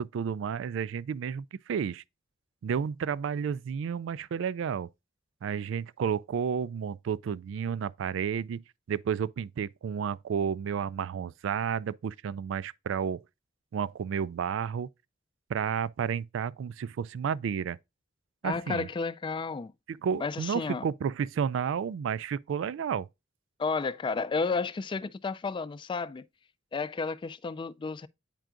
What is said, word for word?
tudo mais, a gente mesmo que fez. Deu um trabalhozinho, mas foi legal. A gente colocou, montou tudinho na parede. Depois eu pintei com uma cor meio amarronzada, puxando mais para uma cor meio barro, para aparentar como se fosse madeira. Ah, cara, Assim, que legal. ficou, Mas não assim, ó, ficou profissional, mas ficou legal. olha, cara, eu acho que eu sei o que tu tá falando, sabe? É aquela questão do- dos